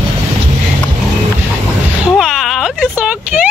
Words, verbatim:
Wow, this is so cute.